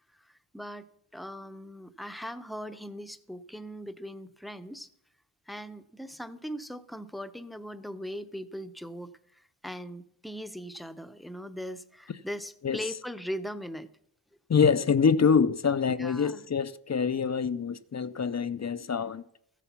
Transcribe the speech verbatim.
but um, I have heard Hindi spoken between friends, and there's something so comforting about the way people joke and tease each other. You know, there's this Yes. playful rhythm in it. Yes, Hindi too. Some Yeah. languages just carry our emotional color in their sound.